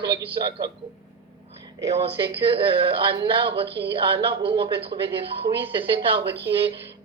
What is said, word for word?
Et on sait que euh, un arbre qui, un arbre où on peut trouver des fruits, c'est cet arbre qui est